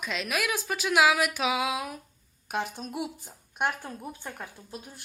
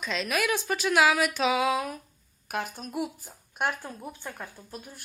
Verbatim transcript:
Ok, no i rozpoczynamy tą kartą głupca. Kartą głupca, kartą podróży.